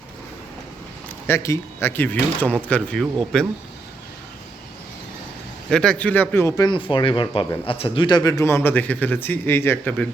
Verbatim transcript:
একই একই ভিউ, চমৎকার ভিউ, ওপেন। এটা অ্যাকচুয়ালি আপনি ওপেন ফর এভার পাবেন। আচ্ছা, দুইটা বেডরুম আমরা দেখে ফেলেছি। এই যে একটা বেডরুম